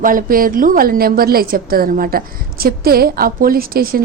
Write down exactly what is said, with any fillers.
వాళ్ళ పేర్లు వాళ్ళ నెంబర్లు చెప్తుంది అనమాట. చెప్తే ఆ పోలీస్ స్టేషన్